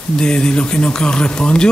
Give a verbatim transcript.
de, de lo que no correspondió.